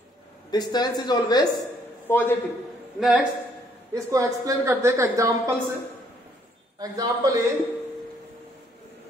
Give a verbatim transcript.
Distance is always positive. Next इसको explain करते हैं एग्जाम्पल से। Example is